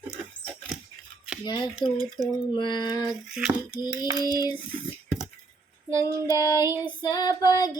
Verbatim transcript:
Natutong magtiis nang dahil sa pag